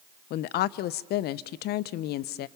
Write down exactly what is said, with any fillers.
When the oculist finished, he turned to me and said,